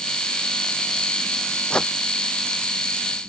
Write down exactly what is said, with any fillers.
(no speech)